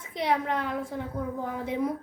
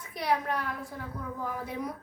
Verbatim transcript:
আজকে আমরা আলোচনা করব আমাদের